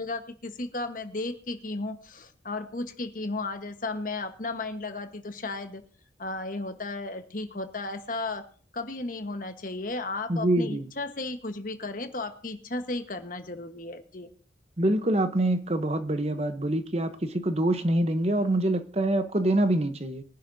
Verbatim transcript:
लगा कि किसी का मैं देख के की हूँ और पूछ के की हूँ, आज ऐसा मैं अपना माइंड लगाती तो शायद अ, ये होता है ठीक होता, ऐसा कभी नहीं होना चाहिए। आप जी, अपनी जी। इच्छा से ही कुछ भी करें, तो आपकी इच्छा से ही करना ज़रूरी है। जी। बिल्कुल, आपने एक बहुत बढ़िया बात बोली कि आप किसी को दोष नहीं देंगे और मुझे लगता है आपको देना भी नहीं चाहिए।